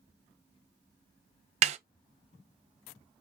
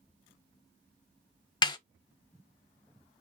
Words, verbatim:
(no speech)